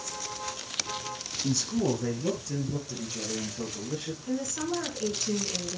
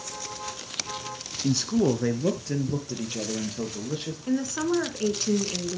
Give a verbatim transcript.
In school, they looked and looked at each other until delicious... In the summer of eighteen eighty...